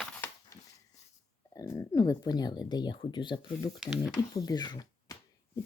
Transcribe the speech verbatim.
Ну, ви поняли, де я ходжу за продуктами, і побіжу.